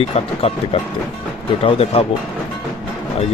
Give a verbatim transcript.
কাটতে কাটতে তো ওটাও দেখাবো।